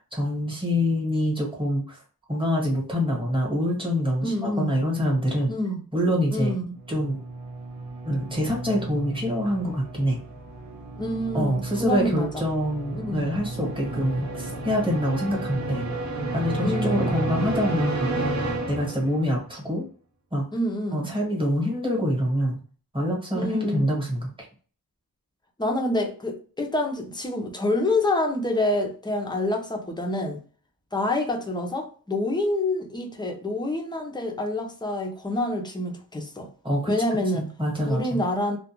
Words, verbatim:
정신이 쪼끔 건강하지 못한다거나 우울증이 너무 심하거나 음음. 이런 사람들은 음. 물론 이제 음. 좀 음 제삼자의 도움이 필요한 것 같긴 해. 음. 어 스스로의 그거는 맞아. 결정을 음. 할 수 없게끔 해야 된다고 생각하는데 만약에 정신적으로 음. 건강하다면 내가 진짜 몸이 아프고 막 어 음음. 삶이 너무 힘들고 이러면 연락사를 해도 음. 된다고 생각해. 나는 근데 그 일단 지 지금 젊은 사람들에 대한 안락사보다는 나이가 들어서 노인이 돼 노인한테 안락사의 권한을 주면 좋겠어. 어 그치, 왜냐하면은 그치. 맞아, 맞아. 우리나라